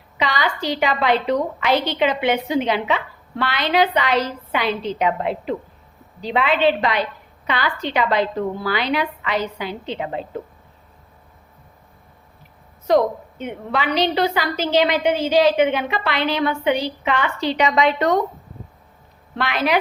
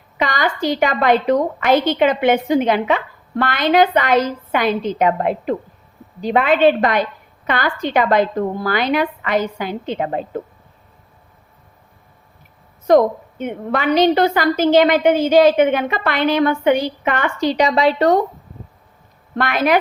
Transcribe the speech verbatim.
Cos theta by two, ఐకి ఇక్కడ plus ఉంది కనుక minus I sine theta by two divided by cos theta by two minus I sine theta by two. So one into something ఏమవుతుంది, ఇదే అవుతుంది కనుక పైన ఏమొస్తుంది cos theta by two minus